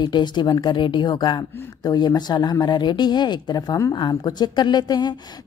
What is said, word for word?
Tasty बनकर ready होगा। तो ये मसाला हमारा रेडी है। एक तरफ हम आम को चेक कर लेते हैं।